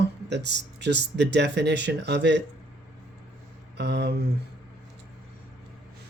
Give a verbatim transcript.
That's just the definition of it. Um,